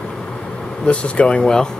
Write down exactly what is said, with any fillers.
This is going well.